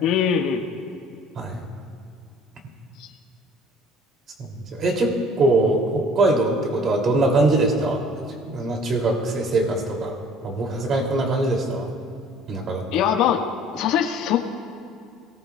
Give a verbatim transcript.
うんうん。はい。そうなんですよ。え、結構、北海道ってことはどんな感じでした？まあ、中学生生活とか。まあ、僕、さすがにこんな感じでした。田舎だと。いや、まあ、さすがにそ